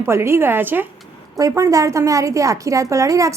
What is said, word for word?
પલળી ગયા છે. કોઈ પણ દાળ તમે આ રીતે આખી રાત પલાળી રાખશો